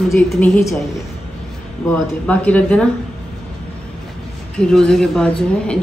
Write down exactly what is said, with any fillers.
मुझे इतनी ही चाहिए, बहुत है, बाकी रख देना। फिर रोज़े के बाद जो है